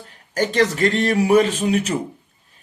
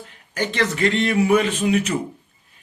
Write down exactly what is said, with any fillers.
أكيس غريب مال سنيتو